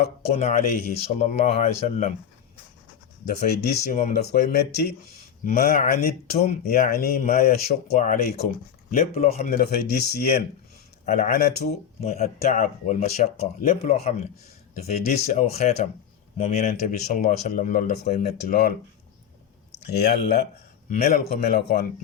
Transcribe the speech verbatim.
haqqun alayhi sallallahu alayhi wa sallam dafay diis ci moom daf koy metti ma anittum yaani ma yashuqqu alaykum lépp loo xam ne dafay diis ci yéen al anatu mooy at taab wal mashaqqa lépp loo xam ne dafay diis ci aw xeetam moom yenente bi sallallahu alayhi wa sallam loolu daf koy metti lool yàlla melal ko melakoon